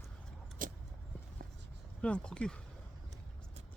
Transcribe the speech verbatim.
그냥 거기